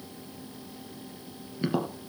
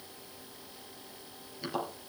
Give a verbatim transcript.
(no speech)